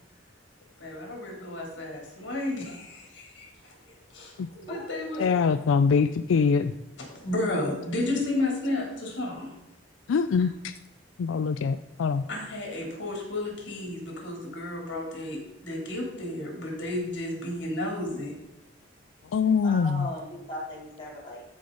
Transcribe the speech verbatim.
Sarah's gonna beat the kids. Bro, did you see my snap to Sean? Mm-mm. Go look at it. Hold on. I had a porch full of keys because the girl brought their their gift there, but they just being nosy. Oh. Oh, you thought they was there like